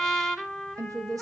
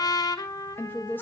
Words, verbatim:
improve the